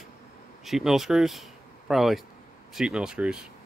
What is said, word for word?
Sheet metal screws? Probably sheet metal screws.